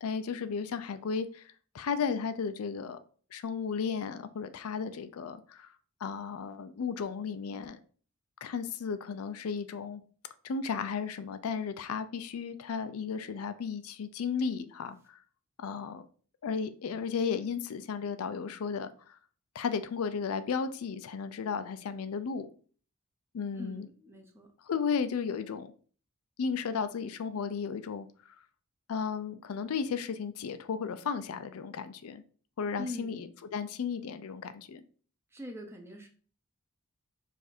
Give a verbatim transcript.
哎，就是比如像海龟，它在它的这个生物链或者它的这个，呃，物种里面，看似可能是一种挣扎还是什么，但是它必须它一个是它必须经历哈，呃，而而且也因此像这个导游说的，它得通过这个来标记才能知道它下面的路。嗯，嗯，没错。会不会就有一种映射到自己生活里有一种，呃，可能对一些事情解脱或者放下的这种感觉，或者让心里嗯。负担轻一点这种感觉？这个肯定是